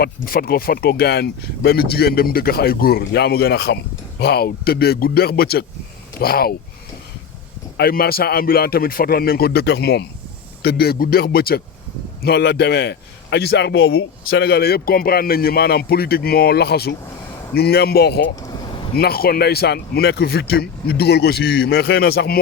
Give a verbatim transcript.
fat fat ko fat ko gaan benn jigéen dem dëkk ay góor yaa ma gën a xam waaw tëddee guddeex bëccëg waaw ay marchand ambulant tamit fatoon nañ ko dëkk ak moom tëddee guddeex bëccëg noonu la demee Adji Sarr boobu sénégalais yëpp comprendre nañ ni maanaam politique moo laxasu ñu ngemboo ko nax ko ndeysaan mu nekk victime ñu dugal ko si mais xëy na sax